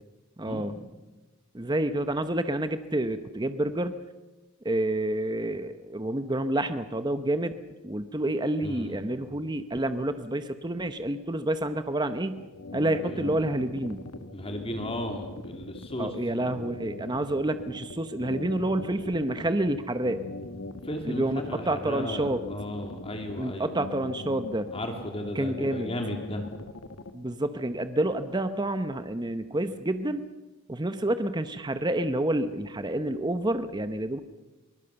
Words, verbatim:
اه زي كده انا عاوز اقول لك ان انا جبت، كنت جايب برجر آه، أربعمية جرام لحمه وبتاع ده وجامد، وقلت له ايه، قال لي مم. اعمله لي، قال لي اعمله لك سبايسي، قلت له ماشي، قال لي، قلت له سبايسي عندك عباره عن ايه، قال لي هيحط اللي هو الهالبينو. الهالبينو، اه اه الصوص. يا لهوي، انا عاوز اقول لك مش الصوص، الهالبينو اللي هو الفلفل المخلل الحراق، فلفل اللي بيبقى المخلل متقطع الحراق، طرنشات، اه ايوه المتقطع ايوه. طرنشات ده، عارفه ده ده ده, كان ده جامد. جامد ده. بالظبط، كان اداله اداها طعم ع- كويس جدا، وفي نفس الوقت ما كانش حراق اللي هو الحرقان الاوفر يعني يا دوب.